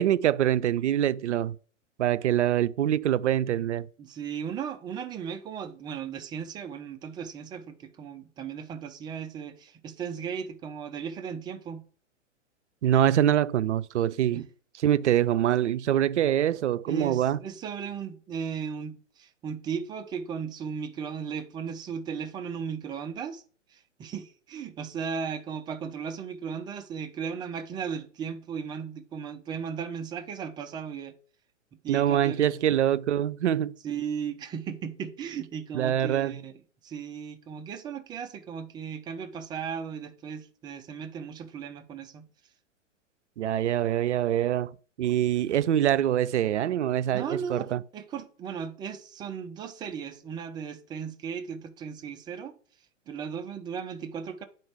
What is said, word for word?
Técnica, pero entendible, te lo para que lo el público lo pueda entender. Sí, uno, un anime como, bueno, de ciencia, bueno, un tanto de ciencia, porque es como también de fantasía, es de Steins Gate, como de viajes en tiempo. No, esa no la conozco, sí, sí me te dejo mal. ¿Y sobre qué es o cómo Es, va? es sobre un, eh, un, un tipo que con su micro le pone su teléfono en un microondas. O sea, como para controlar su microondas, eh, crea una máquina del tiempo y man- como puede mandar mensajes al pasado. Y, y No cuando, manches, qué loco. sí, y La como verdad, que, sí, como que eso es lo que hace, como que cambia el pasado y después eh, se mete en muchos problemas con eso. ya, ya veo, ya veo. Y es muy largo ese ánimo, es, No, es no, corto. es cort- bueno, es, son dos series, una de Steins Gate y otra Steins Gate Zero, pero las dos duran veinticuatro capítulos.